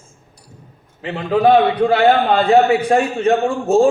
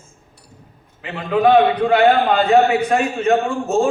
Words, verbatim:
मी म्हणतो ना विठुराया, माझ्यापेक्षाही तुझ्याकडून घोर